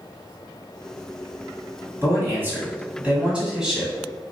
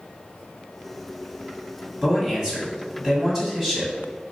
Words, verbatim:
Owen answered, "Then what is his ship?"